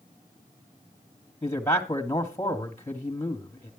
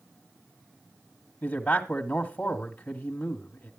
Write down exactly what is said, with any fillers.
Neither backward nor forward could he move it.